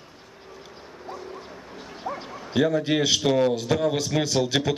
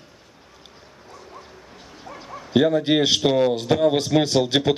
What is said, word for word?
Я надеюсь, что здравый смысл депутатов